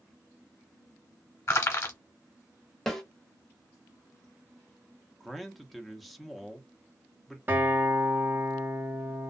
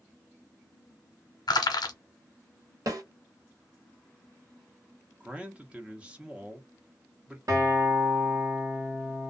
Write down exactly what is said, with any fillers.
Granted, it is small, but